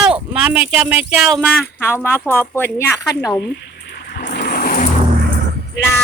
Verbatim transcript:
มาแม่เจ้าแม่เจ้ามาเอามาพอเปิ่นเนี่ยขนมลา